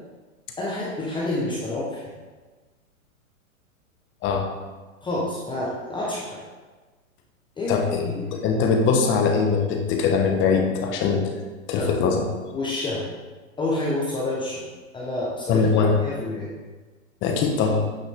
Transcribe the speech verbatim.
أنا حابب الحاجة اللي مش مرغوب فيها. اه. خالص ما ما أعرفش في حاجة. إيه طب ال أنت بتبص على إيه من البت كده من بعيد عشان تلفت نظرك؟ وشها، أول حاجة بابُص عليها وشها، أنا وأنا صريح معاك وأنا مية في المية. أكيد طبعًا.